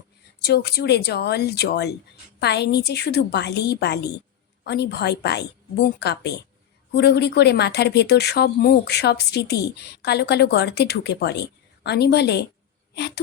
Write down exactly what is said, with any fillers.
চোখ জুড়ে জল জল, পায়ের নিচে শুধু বালি বালি। অনি ভয় পায়, বুক কাঁপে। হুড়োহুড়ি করে মাথার ভেতর সব মুখ, সব স্মৃতি কালো কালো গর্তে ঢুকে পড়ে। অনি বলে, এত